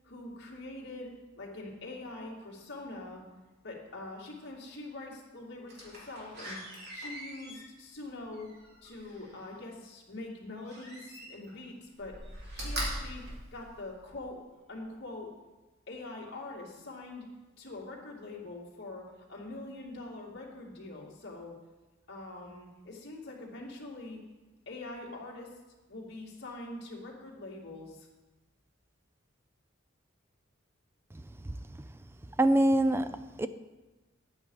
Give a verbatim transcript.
who created like an A I persona, but uh, she claims she writes the lyrics herself, and she used Suno to, uh, I guess, make melodies and beats, but she actually got the quote-unquote A I artist signed to a record label for a million dollar record deal. So um, it seems like eventually A I artists will be signed to record labels. I mean, it